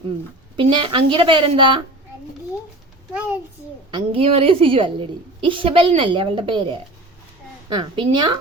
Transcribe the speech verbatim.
പിന്നെ അങ്കിയുടെ പേരെന്താ? അങ്കി മറിയ സിജു അല്ലടി, ഇഷബൽ എന്നല്ലേ അവളുടെ പേര്. ആ പിന്നെ